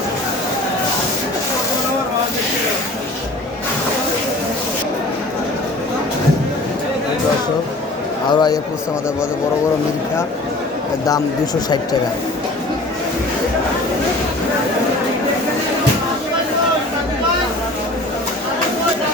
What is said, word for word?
দর্শক আরও আইয়া পড়ছে আমাদের বড় বড় বড় মিল্কা, দাম দুশো ষাট টাকা।